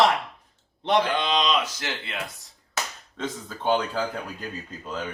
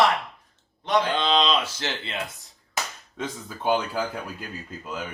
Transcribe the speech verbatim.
Love it. Oh, shit, yes. This is the quality content we give you people.